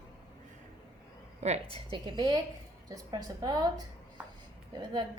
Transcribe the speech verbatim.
Right, take it big, just press about, give it a